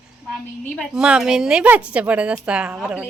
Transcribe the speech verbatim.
मामींनी भाचीच्या पडत असता. बरोबर.